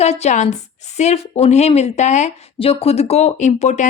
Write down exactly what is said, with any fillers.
का चांस सिर्फ उन्हें मिलता है जो खुद को इम्पोर्टेंट